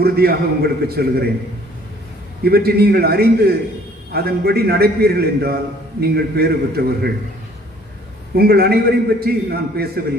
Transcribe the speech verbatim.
உறுதியாக உங்களுக்கு சொல்கிறேன், இவற்றை நீங்கள் அறிந்து அதன்படி நடப்பீர்கள் என்றால் நீங்கள் பேறு பெற்றவர்கள். உங்கள் அனைவரையும் பற்றி நான் பேசவில்லை.